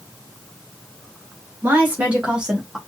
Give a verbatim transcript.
Why is Magic Carson